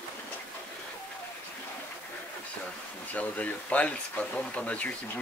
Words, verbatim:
Все, сначала дает палец, потом по ночухе будет.